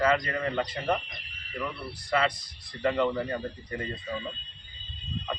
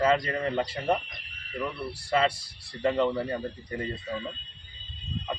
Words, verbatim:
తయారు చేయడమే లక్ష్యంగా ఈరోజు సాట్స్ సిద్ధంగా ఉందని అందరికీ తెలియజేస్తూ ఉన్నాం.